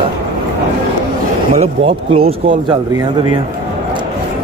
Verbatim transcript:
मतलब बहुत close call चल रही हैं तेरियां।